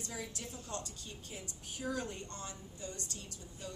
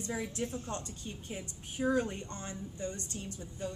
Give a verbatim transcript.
It's very difficult to keep kids purely on those teams with those